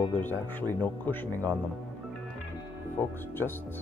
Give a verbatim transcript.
There's actually no cushioning on them, folks. Just